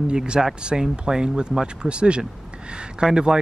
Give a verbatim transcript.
the exact same plane with much precision. Kind of like